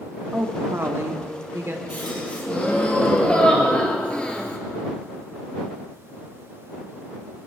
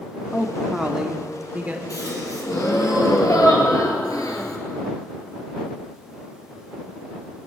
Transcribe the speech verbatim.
Oh, Polly, he gets...